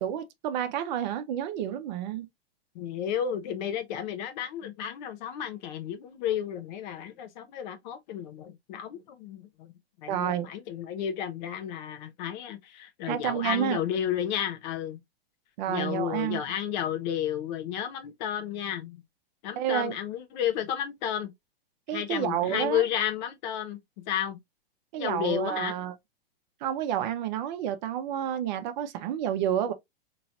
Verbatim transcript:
Đủ rồi, có ba cái thôi hả? Nhớ nhiều lắm mà. Nhiều, thì mày ra chợ mày nói bán bán rau sống ăn kèm với bún riêu, rồi mấy bà bán rau sống mấy bà hốt cho mình một đống không? Rồi khoảng chừng bao nhiêu trăm gram là phải rồi dầu ăn dầu điều rồi nha. Ừ. Rồi, dầu, dầu, ăn. dầu ăn dầu điều, rồi nhớ mắm tôm nha. Mắm Ê tôm ơi. Ăn bún riêu phải có mắm tôm. hai trăm hai mươi gram mắm tôm. Sao? Cái dầu, dầu điều hả? Không, cái dầu ăn mày nói giờ tao không, nhà tao có sẵn dầu dừa